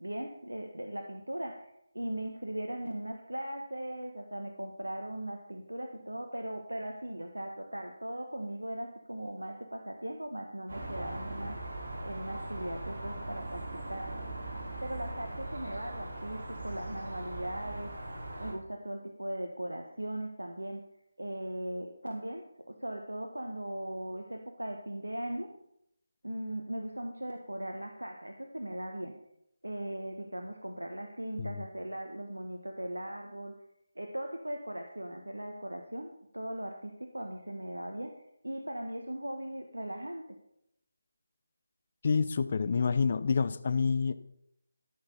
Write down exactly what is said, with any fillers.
bien, eh, de la pintura y me inscribieron en unas clases, hasta me compraron las pinturas y todo, pero, pero así, o sea, total, todo conmigo era así como más de pasatiempo, más no, era más, eh, más serio, y cosas más, pero bastante soñada, tiene tipo las manualidades, me gusta todo tipo de decoraciones también, eh, también, sobre todo cuando es época de fin de año. Mm, me gusta mucho decorar la casa, eso se me da bien. Eh, digamos, comprar las cintas, Mm, hacer la- los moñitos del árbol, eh, todo tipo de decoración, hacer la decoración, todo lo artístico a mí se me da bien y para mí es un hobby relajante. Sí, súper, me imagino. Digamos, a mí